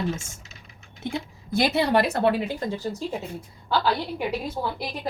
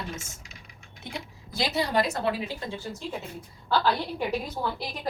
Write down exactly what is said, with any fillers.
Angles. ठीक है, ये थे हमारे सबऑर्डिनेटिंग कंजंक्शंस की कैटेगरी। अब आइए इन कैटेगरीज को हम एक एक